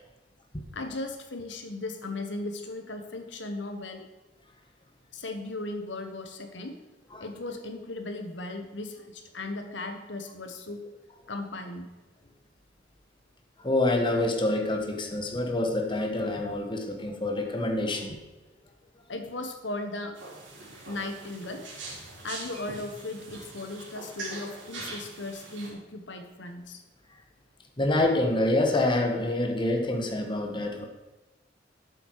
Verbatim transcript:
I just finished this amazing historical fiction novel set during World War two. It was incredibly well researched and the characters were so compelling. Oh, I love historical fictions. What was the title? I'm always looking for recommendation. It was called The Nightingale. Have you heard of it? It follows the story of two sisters in occupied France. The Nightingale. Yes, I have heard great things about that one.